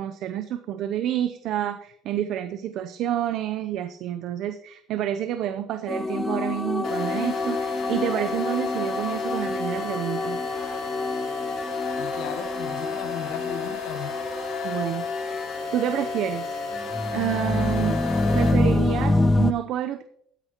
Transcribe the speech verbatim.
conocer nuestros puntos de vista en diferentes situaciones y así. Entonces, me parece que podemos pasar el tiempo ahora mismo jugando en esto. ¿Y te parece entonces si yo comienzo con la primera pregunta? Sí, claro, comienza con la primera pregunta. Bueno, ¿tú qué prefieres? Ah, ¿preferirías no poder